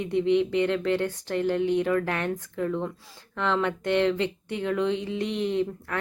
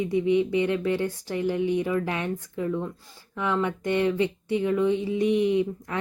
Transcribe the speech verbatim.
ಇದ್ದೀವಿ. ಬೇರೆ ಬೇರೆ ಸ್ಟೈಲಲ್ಲಿ ಇರೋ ಡ್ಯಾನ್ಸ್ಗಳು ಮತ್ತು ವ್ಯಕ್ತಿಗಳು ಇಲ್ಲಿ